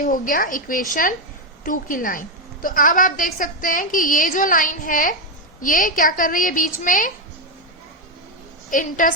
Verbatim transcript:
हो गया equation two की लाइन। तो अब आप देख सकते हैं कि ये जो लाइन है ये क्या कर रही है, बीच में इंटर